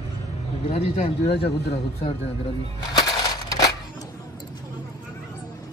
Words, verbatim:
Gradi tanto, io già con la cozzarda, gradi.